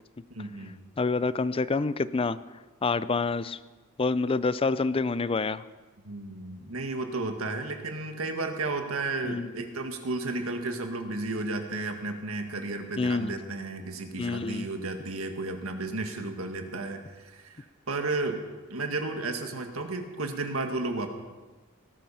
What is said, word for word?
हम्म। अभी बता कम से कम कितना, आठ पाँच, बहुत मतलब दस साल समथिंग होने को आया। हम्म, नहीं वो तो होता है, लेकिन कई बार क्या होता है, हम्म। एकदम स्कूल से निकल के सब लोग बिजी हो जाते हैं, अपने अपने करियर पे ध्यान हम्म। देते हैं, किसी की शादी हम्म। हो जाती है, कोई अपना बिजनेस शुरू कर लेता है। पर मैं जरूर ऐसा समझता हूँ कि कुछ दिन बाद वो लोग